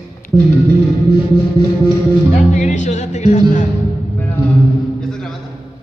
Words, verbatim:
Ya te grillo, ya te grasa. Pero, ¿ya estás grabando?